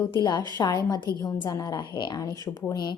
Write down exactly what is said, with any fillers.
तिला शाळेमध्ये घेऊन जाणार आहे आणि शुभूने